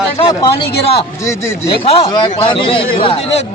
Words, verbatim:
पानी गिरा जी जी जी देखा पानी गिरा।